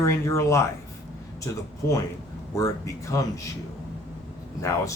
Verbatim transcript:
in your life to the point where it becomes you. Now it's